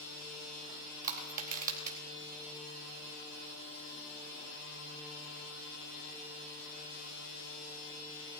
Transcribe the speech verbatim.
(no speech)